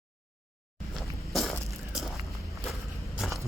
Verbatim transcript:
(no speech)